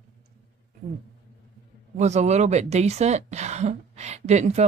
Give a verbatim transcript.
was a little bit decent. Didn't feel